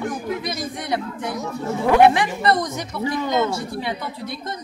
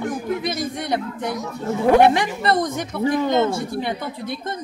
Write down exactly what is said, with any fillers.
Pour pulvériser la bouteille. Elle n'a même pas osé porter plainte. J'ai dit, mais attends, tu déconnes.